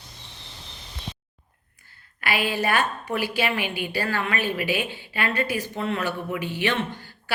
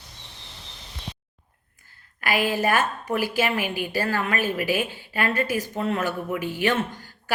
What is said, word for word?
അയല പൊളിക്കാൻ വേണ്ടിയിട്ട് നമ്മൾ ഇവിടെ രണ്ട് ടീസ്പൂൺ മുളക് പൊടിയും